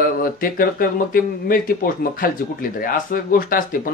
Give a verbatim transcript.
ते करत करत मग ते मिळते पोस्ट मग खालची कुठली तरी असं गोष्ट असते. पण